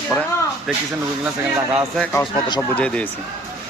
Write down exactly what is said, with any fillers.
পরে দেখতেছেন রুগীগুলো সেখানে রাখা আছে, কাগজপত্র সব বুঝিয়ে দিয়েছি।